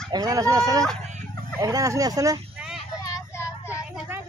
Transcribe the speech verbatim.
এখানে আসলে আসলে এখানে আসলে আসলে